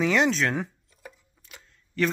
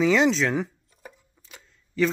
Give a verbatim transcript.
the engine, you've